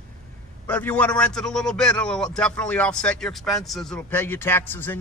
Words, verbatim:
But if you want to rent it a little bit, it'll definitely offset your expenses. It'll pay your taxes and